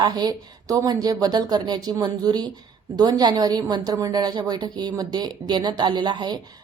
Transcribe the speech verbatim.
आहे तो म्हणजे बदल करण्याची मंजुरी दोन जानेवारी मंत्रिमंडळाच्या बैठकीमध्ये देण्यात आलेला आहे।